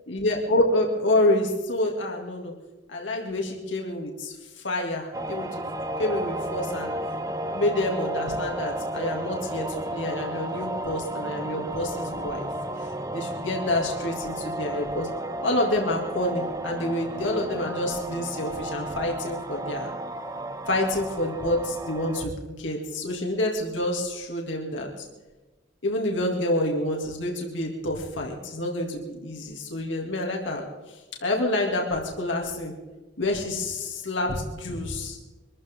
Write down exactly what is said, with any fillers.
Yeah, or, or, or is so ah no no. I like the way she came in with fire, came in to came in with force and made them understand that I am not here to play. I am your new boss and I am your boss's wife. They should get that straight into their head because all of them are corny and they will, all of them are just being selfish and fighting for their fighting for what they want to get. So she needed to just show them that even if you don't get what you want, it's going to be a tough fight. It's not going to be easy. So yeah, me, I like her. I even like that particular scene where she slapped Juice.